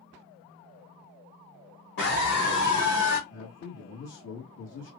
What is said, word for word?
Athlete on the slope position.